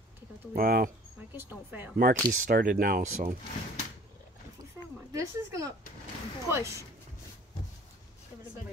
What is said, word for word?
Take out the wheel. Wow. Marcus, don't fail. Marcus started now, so. If you fail, Marcus. This is gonna push. Give it a bit.